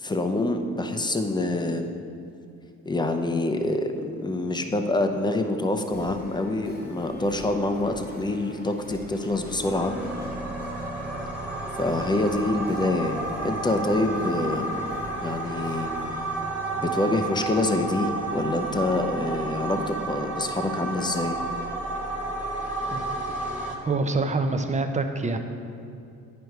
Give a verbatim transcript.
في العموم باحس إن يعني مش بابقى دماغي متوافقة معاهم أوي، ما أقدرش أقعد معاهم وقت طويل، طاقتي بتخلص بسرعة، فهي دي البداية يعني. أنت طيب يعني بتواجه مشكلة زي دي والّا أنت آآ علاقتك ب بأصحابك عاملة إزاي؟ هو بصراحة لما سمعتك